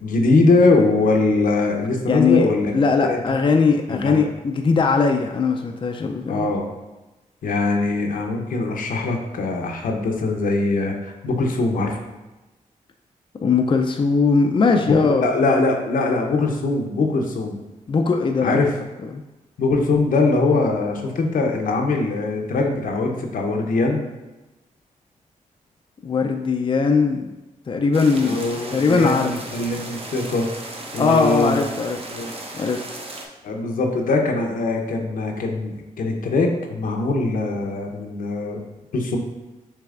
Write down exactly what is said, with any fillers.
جديدة ولا لسه نازلة يعني ولا لا لا، كانت اغاني اغاني سمعتها؟ جديده عليا، انا ما سمعتهاش قبل كده. اه، يعني أنا ممكن أرشح لك حد مثلا زي أم كلثوم، عارفه؟ ام كلثوم ماشي بو... اه. لا لا لا لا لا، أم كلثوم أم كلثوم. بوكو ايه ده؟ عارف أم كلثوم ده اللي هو، شفت أنت اللي عامل التراك بتاع ويكس بتاع ورديان؟ ورديان تقريبا. تقريبا روحي عارف. الثقة اه اه، عرفت عرفت عرفت. بالظبط. ده كان آه، كان كان كان التراك معمول آه، من آه، أم كلثوم.